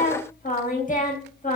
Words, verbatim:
falling down, falling down.